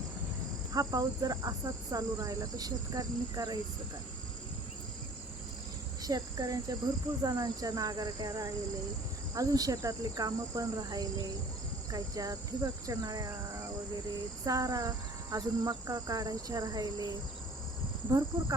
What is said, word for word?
हा पाऊस जर असाच चालू राहिला तर शेतकऱ्यांनी करायचं काय? शेतकऱ्यांच्या भरपूर जणांच्या नांगरट्या राहिले, अजून शेतातले कामं पण राहिले, कायच्या ठिबकच्या नळ्या वगैरे, चारा, अजून मक्का काढायच्या राहिले, भरपूर